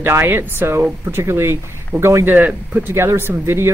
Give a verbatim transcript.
diet, so particularly we're going to put together some videos